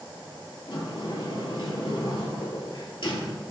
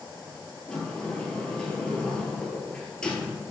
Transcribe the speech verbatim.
(no speech)